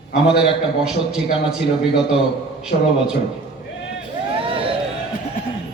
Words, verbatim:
আমাদের একটা বসত ঠিকানা ছিল বিগত ষোলো বছর।